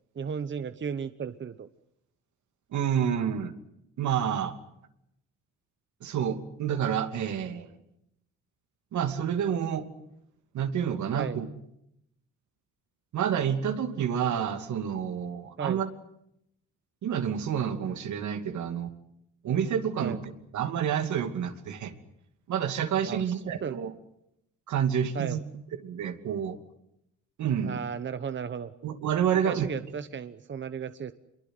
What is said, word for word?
日本人が急に行ったりすると。うーん、まあ、そう、だから、えーまあ、それでも、なんていうのかな、はい。こうまだ行った時は、その、あはい。んま、今でもそうなのかもしれないけど、あの、お店とかのはい。店員があんまり愛想良くなくて、まだ社会主あ、義時代そうなんの感じを引きずっはい。てるんで、こう、うん、ああ、なるほど、なるほど。わ我々がう社会主義は確かにそうなりがちです。